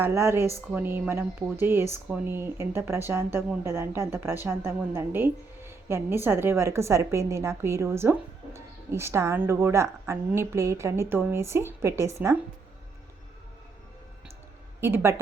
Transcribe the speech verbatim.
Colour వేసుకొని మనం పూజ చేసుకొని ఎంత ప్రశాంతంగా ఉంటుందంటే అంత ప్రశాంతంగా ఉందండి. ఇవన్నీ చదివే వరకు సరిపోయింది నాకు ఈరోజు. ఈ స్టాండ్ కూడా అన్ని ప్లేట్లన్నీ తోమేసి పెట్టేసిన. ఇది బట్ట